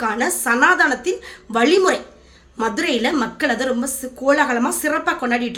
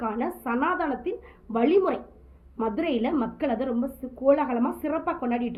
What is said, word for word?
அதற்கான சனாதனத்தின் வழிமுறை. மதுரையில் மக்கள் அதை ரொம்ப கோலாகலமாக சிறப்பாக கொண்டாடிட்டு